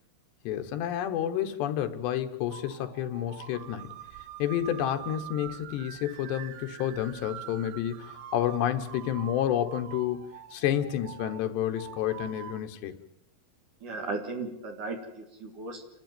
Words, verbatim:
Yes, and I have always wondered why ghosts appear mostly at night. Maybe the darkness makes it easier for them to show themselves, so maybe our minds become more open to strange things when the world is quiet and everyone is asleep. Yeah, I think the night gives you ghosts.